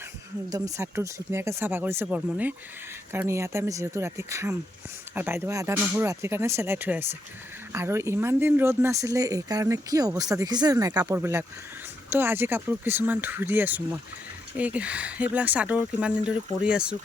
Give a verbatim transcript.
একদম চাটটো ধুনীয়াকৈ চাফা কৰিছে বৰ্মনে, কাৰণ ইয়াতে আমি যিহেতু ৰাতি খাম। আৰু বাইদেউ আদা নহৰু ৰাতিৰ কাৰণে চেলাই থৈ আছে। আৰু ইমান দিন ৰ'দ নাছিলে, এইকাৰণে কি অৱস্থা দেখিছে নাই কাপোৰবিলাক। তো আজি কাপোৰ কিছুমান ধুই দি আছোঁ মই। এই সেইবিলাক চাদৰ কিমান দিন ধৰি পৰি আছোঁ,